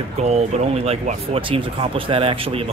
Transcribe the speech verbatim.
goal, but only like what four teams accomplished that actually in the